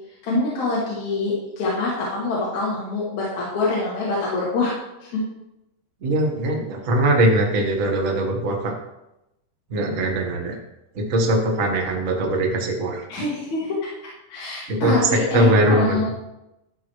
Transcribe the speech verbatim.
Kan kalau di Jakarta kamu nggak bakal nemu batagor yang namanya batagor kuah. Iya, kayak nggak pernah deh ngeliat kayak gitu ada batagor kuah, Kak. Nggak, nggak ada, nggak ada. Itu suatu keanehan batagor dikasih kuah. Itu Tapi sekte baru. emang